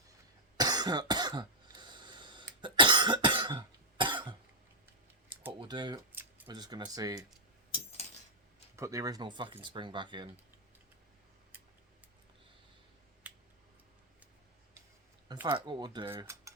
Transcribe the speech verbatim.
What we'll do, we're just going to see, put the original fucking spring back in. In fact, what we'll do,